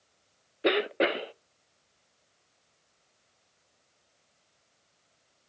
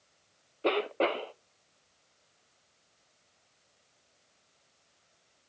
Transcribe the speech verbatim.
(no speech)